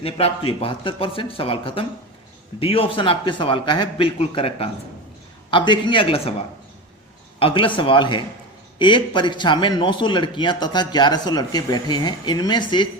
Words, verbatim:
कितने प्राप्त हुए, बहत्तर परसेंट। सवाल खत्म। डी ऑप्शन आपके सवाल का है बिल्कुल करेक्ट आंसर। अब देखेंगे अगला सवाल। अगला सवाल है, एक परीक्षा में नौ सौ लड़कियां तथा ग्यारह सौ लड़के बैठे हैं, इनमें से